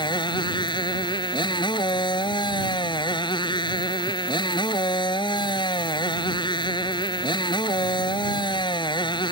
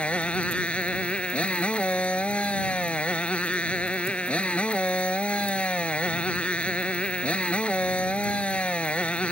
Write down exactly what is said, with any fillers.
(no speech)